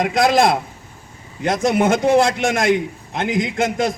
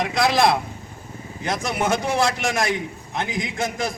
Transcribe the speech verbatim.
सरकारला याचं महत्त्व वाटलं नाही आणि ही कंत